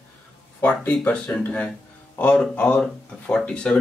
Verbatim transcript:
चालीस परसेंट है और और सैंतालीस